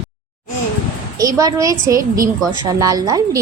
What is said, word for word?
এইবার রয়েছে ডিম কষা, লাল লাল ডিম